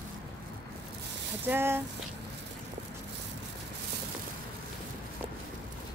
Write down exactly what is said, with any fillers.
가자.